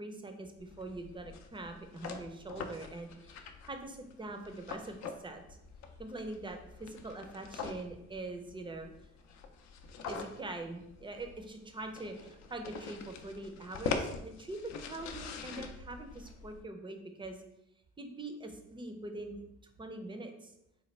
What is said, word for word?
three seconds before you got a cramp on your shoulder and had to sit down for the rest of the set, complaining that physical affection is, you know, is okay. If, if you try to hug a tree for forty-eight hours, the tree would probably end up having to support your weight because you'd be asleep within twenty minutes.